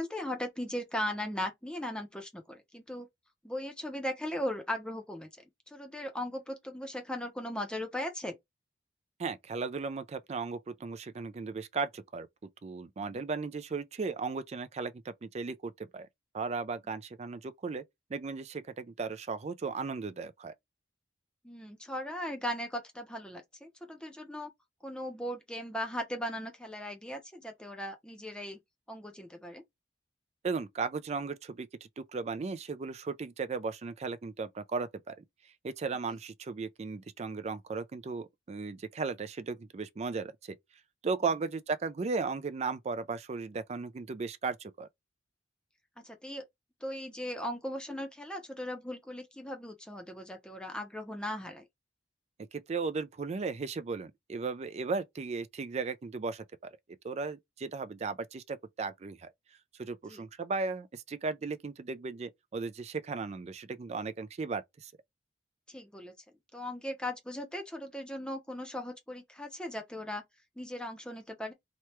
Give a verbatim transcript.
বলতে হঠাৎ নিজের কান আর নাক নিয়ে নানান প্রশ্ন করে, কিন্তু বইয়ের ছবি দেখালে ওর আগ্রহ কমে যায়। ছোটদের অঙ্গ প্রত্যঙ্গ শেখানোর কোনো মজার উপায় আছে? হ্যাঁ, খেলাধুলার মধ্যে আপনার অঙ্গ-প্রত্যঙ্গ শেখানো কিন্তু বেশ কার্যকর। পুতুল, মডেল বা নিজের শরীর ছুঁয়ে অঙ্গ চেনার খেলা কিন্তু আপনি চাইলেই করতে পারেন। ধরা বা গান শেখানো যোগ করলে দেখবেন যে শেখাটা কিন্তু আরো সহজ ও আনন্দদায়ক হয়। হুম, ছড়া আর গানের কথাটা ভালো লাগছে। ছোটদের জন্য কোনো বোর্ড গেম বা হাতে বানানো খেলার আইডিয়া আছে যাতে ওরা নিজেরাই অঙ্গ চিনতে পারে? দেখুন, কাগজ রঙের ছবি কেটে টুকরা বানিয়ে সেগুলো সঠিক জায়গায় বসানোর খেলা কিন্তু আপনারা করাতে পারেন। এছাড়া ওকে। মানুষের ছবি এঁকে নির্দিষ্ট অঙ্গে রং করাও কিন্তু ই যে খেলাটা সেটাও কিন্তু বেশ মজার আছে। তো কাগজের চাকা ঘুরিয়ে অঙ্গের নাম পড়া বা শরীর দেখানো কিন্তু বেশ কার্যকর। আচ্ছা, তো এই তো এই যে অঙ্ক বসানোর খেলা ছোটরা ভুল করলে কিভাবে উৎসাহ দেব যাতে ওরা আগ্রহ না হারায়? এক্ষেত্রে ওদের ভুল হলে হেসে বলুন, এভাবে এবার ঠিক ঠিক জায়গায় কিন্তু বসাতে পারে। এতে ওরা যেটা হবে যে আবার চেষ্টা করতে আগ্রহী হয়। ছোট জি। প্রশংসা বা স্টিকার দিলে কিন্তু দেখবেন যে ওদের যে শেখার আনন্দ সেটা কিন্তু অনেকাংশেই বাড়তেছে। ঠিক বলেছেন। তো অঙ্কের কাজ বোঝাতে ছোটদের জন্য কোনো সহজ পরীক্ষা আছে যাতে ওরা নিজেরা অংশ নিতে পারে?